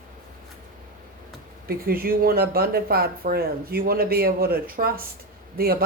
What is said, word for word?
Because you want abundified friends. You want to be able to trust the abundant.